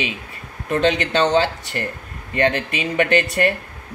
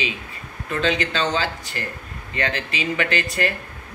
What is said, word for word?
एक, टोटल कितना हुआ छः, यानी तीन बटे छः